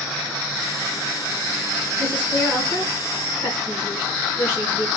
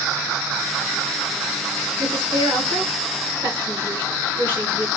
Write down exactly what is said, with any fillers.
Kiedy swoje auto? Tak, Lili. Proszę zjedz